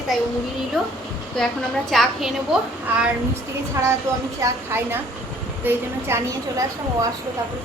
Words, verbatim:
তাই ও মুড়ি নিল। তো এখন আমরা চা খেয়ে নেবো, আর মিষ্টিকে ছাড়া তো আমি চা খাই না, তো এই জন্য চা নিয়ে চলে আসলাম। ও আসলো তারপরে